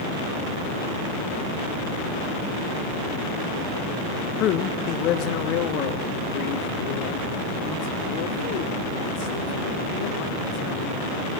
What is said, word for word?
True, he lives in a real world.